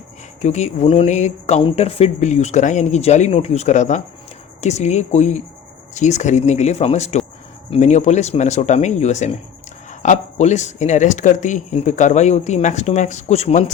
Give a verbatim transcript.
क्योंकि उन्होंने एक काउंटर फिट बिल यूज़ करा, यानी कि जाली नोट यूज़ करा था, किस लिए, कोई चीज़ खरीदने के लिए फ्रॉम ए स्टोर, मिनियोपोलिस मिनेसोटा में, यूएसए में। अब पुलिस इन्हें अरेस्ट करती, इन पर कार्रवाई होती, मैक्स टू मैक्स कुछ मंथ